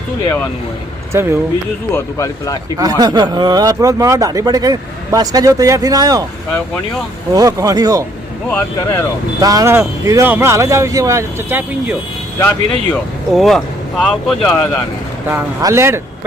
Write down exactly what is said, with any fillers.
શું લેવાનું હોય ચમ એવું બીજું શું હતું ખાલી પ્લાસ્ટિક માં તુરંત મારો દાઢી બાડી કઈ બાસકા જેવો તૈયાર થઈને આવ્યો કયો કોણીઓ ઓહો કોણીઓ હું વાત કરે રો તાણ હીરો હમણાં હાલ જ આવી છે ચા પીને ગયો ચા પીને ગયો ઓહો આવતો જ હતા તાણ હા લેડ